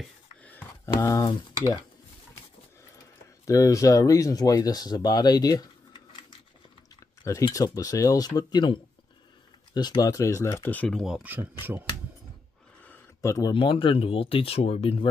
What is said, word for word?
Um, yeah. There's uh, reasons why this is a bad idea. It heats up the cells, but you know, this battery has left us with no option. So, but we're monitoring the voltage, so we're being very